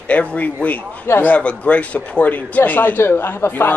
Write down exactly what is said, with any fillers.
every week. Yes. You have a great supporting team. Yes, I do. I have a